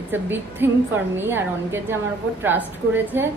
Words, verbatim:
It's a big thing for me. আর অনেকে যে আমার উপর ট্রাস্ট করেছে